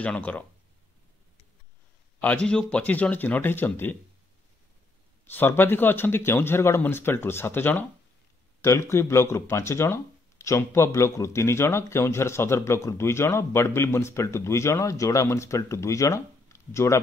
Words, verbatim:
जनकर आज जो पच्चीस जन चिन्हट होती सर्वाधिक अच्छा केउझरगढ़ म्युनिसिपालिटी सात जन, तेलुकुई ब्लॉक रु पांच जन, चंपा ब्लॉक रु तीन जन, केउझर सदर ब्लॉक रु दुई जन, बड़बिल म्युनिसिपालिटी दुई जन, जोड़ा म्युनिसिपालिटी दुई जन, जोड़ा